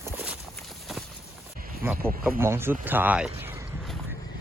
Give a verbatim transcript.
มาพบกับหมองสุดท้าย